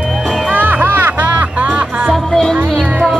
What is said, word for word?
Something you call